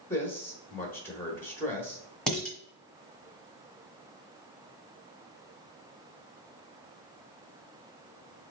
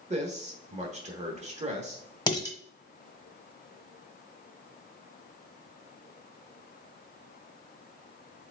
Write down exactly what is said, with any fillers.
This, much to her distress,